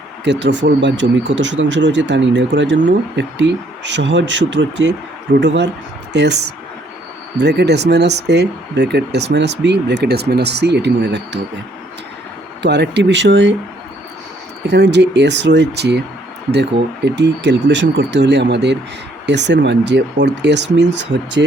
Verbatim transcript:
ক্ষেত্রফল বা জমি কত শতাংশ রয়েছে তা নির্ণয় করার জন্য একটি সহজ সূত্র হচ্ছে root over S bracket S minus এ bracket S minus B bracket S minus C, এটি মনে রাখতে হবে। তো আরেকটি বিষয়, এখানে যে এস রয়েছে দেখো, এটি ক্যালকুলেশন করতে হলে আমাদের এস এর মান যে এস মিনস হচ্ছে